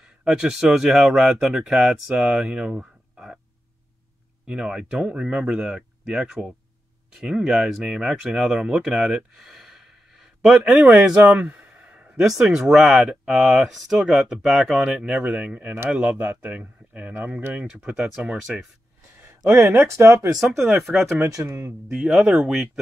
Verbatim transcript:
that just shows you how rad Thundercats, uh, you know, I, you know, I don't remember the, the actual King guy's name, actually, now that I'm looking at it. But anyways, um, this thing's rad. Uh, still got the back on it and everything, and I love that thing. And I'm going to put that somewhere safe. Okay, next up is something I forgot to mention the other week.